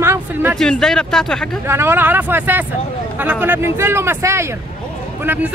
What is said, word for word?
معاهم في المجلس. انت من الدايره بتاعته يا حاجه؟ انا ولا اعرفه اساسا. انا كنا بننزل له مساير، كنا بننزل